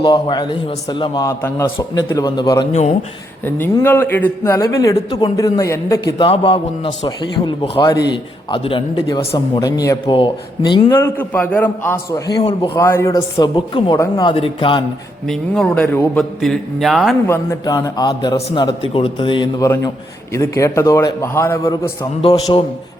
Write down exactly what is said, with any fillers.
സല്ലല്ലാഹു അലൈഹി വസല്ലമ തങ്ങൾ സ്വപ്നത്തിൽ വന്ന് പറഞ്ഞു, നിങ്ങൾ എടുത്ത് നിലവിൽ എടുത്തുകൊണ്ടിരുന്ന എൻ്റെ കിതാബാകുന്ന സ്വഹീഹുൽ ബുഖാരി അത് രണ്ട് ദിവസം മുടങ്ങിയപ്പോൾ നിങ്ങൾക്ക് പകരം ആ സ്വഹീഹുൽ ബുഖാരിയുടെ സബക്ക് മുടങ്ങാതിരിക്കാൻ നിങ്ങളുടെ രൂപത്തിൽ ഞാൻ വന്നിട്ടാണ് ആ ദർസ് നടത്തി കൊടുത്തത് എന്ന് പറഞ്ഞു. ഇത് കേട്ടതോടെ മഹാനവർക്ക് സന്തോഷവും